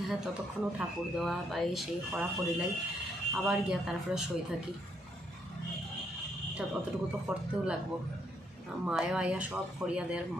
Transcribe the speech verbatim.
হ্যাঁ ততক্ষণও ঠাকুর দেওয়া বা সেই খরা করিলাই আবার গিয়া তারপরে শুয়ে থাকি। অতটুকু তো করতেও লাগবো। মায়ও আইয়া সব করিয়া দেয়,